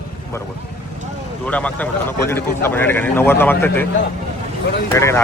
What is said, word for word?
बरोबर जोड्या मागता मित्रांनो क्वालिटी खूप आपण या ठिकाणी नव्वदला मागता येते या ठिकाणी